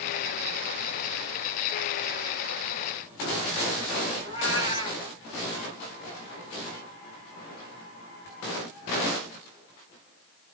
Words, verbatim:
(no speech)